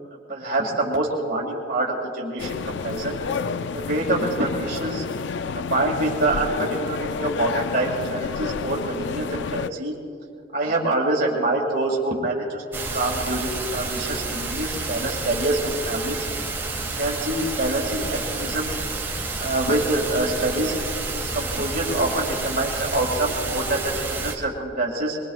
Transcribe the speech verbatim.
perhaps the most demanding part of the generation comparison. The weight of expectations combined with the unpredictability of modern life challenges both millennials and Gen Z. I have always admired those who manage to stay calm during transitions and leave balance careers with families. Gen Z is balancing activism uh, with uh, studies. Its composure often determines the outcome more than the external circumstances.